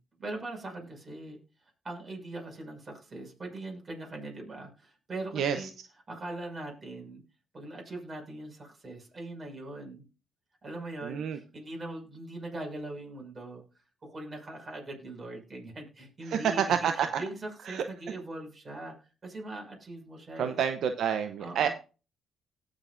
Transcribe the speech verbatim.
Pero para sa'kin kasi, ang idea kasi ng success puwede 'yan kanya-kanya 'di ba? Pero kasi Yes. akala natin 'pag na-achieve natin yung success ayun na yun. Alam mo yun? Hmm. Hindi na mag hindi na gagalaw yung mundo, kukunin na ka kaagad ni Lord ganyan. Hindi, yung success nag-e-evolve siya kasi maa-achieve mo siya, From eh. time to time, eh Oo.